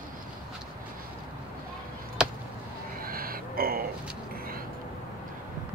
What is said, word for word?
Oh.